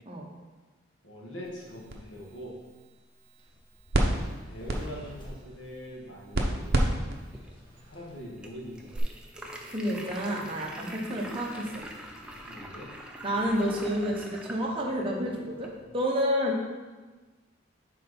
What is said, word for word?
어. 원래 직업 하려고 배우라는 사실을 많이 사람들이 모르는 거예요. 근데 있잖아, 나 약간 패턴을 파악했어. 나는 너 질문에 진짜 정확하게 대답을 해주거든? 너는